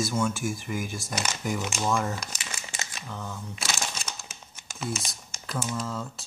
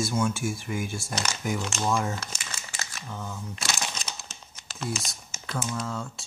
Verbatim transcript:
These one, two, three just activate with water. Um, these come out